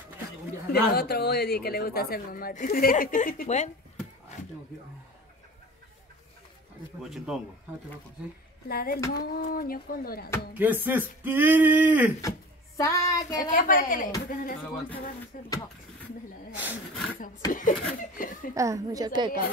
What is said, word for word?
De otro obvio que le gusta hacer mamá. Bueno. La del moño colorado. ¿Qué es espiri? Sáquela. ¿Qué para que le? ¿Por qué no le hace? Ah, mucha queca.